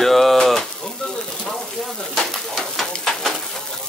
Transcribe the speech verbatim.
야.